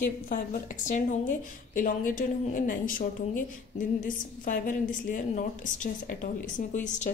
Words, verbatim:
के fibre extend होंगे, elongated होंगे, नहीं शॉर्ट होंगे। दिन this fibre in this layer not stress at all, इसमें कोई स्ट्रेस